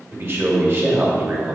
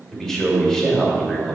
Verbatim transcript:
To be sure we shall, he replied.